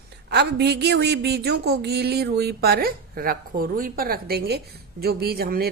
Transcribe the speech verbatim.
अब भीगी हुई बीजों को गीली रुई पर रखो। रुई पर रख देंगे जो बीज हमने